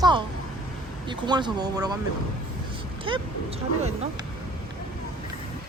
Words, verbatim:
이 공원에서 먹어보려고 합니다. 탭? 자리가 있나?